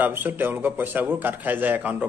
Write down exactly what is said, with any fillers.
তাৰপিছত তেওঁলোকৰ পইচাবোৰ কাট খাই যায় একাউণ্টৰ